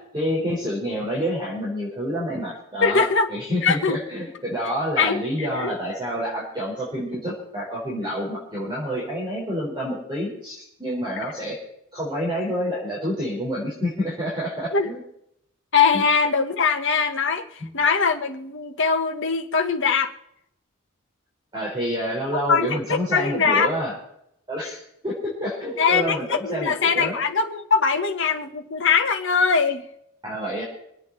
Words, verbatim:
cái cái sự nghèo nó giới hạn mình nhiều thứ lắm em ạ. Đó, thì cái đó là lý do là tại sao là anh chọn coi phim YouTube và coi phim lậu, mặc dù nó hơi áy náy với lương tâm một tí, nhưng mà nó sẽ không áy náy với lại là túi tiền của mình. Ê nha, đúng sao nha, nói nói là mình kêu đi coi phim rạp. À, thì uh, lâu lâu kiểu mình sống sang một bữa. Ê, Netflix là xe tài khoản có có bảy mươi ngàn một tháng anh ơi. À vậy á.